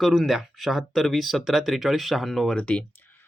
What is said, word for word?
करून द्या शहात्तर वीस सतरा त्रेचाळीस शहाण्णव वरती.